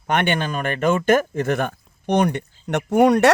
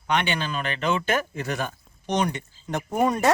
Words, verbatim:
பாண்டியண்ணனுடைய doubt இதுதான். பூண்டு, இந்த பூண்டை